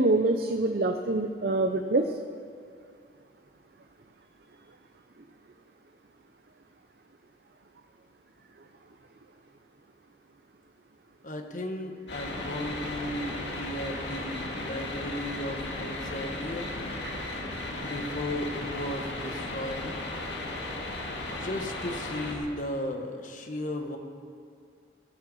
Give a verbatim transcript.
moments you would love to uh, witness? I think I'd want to hear the memories of Alexandria before it was destroyed, just to see the sheer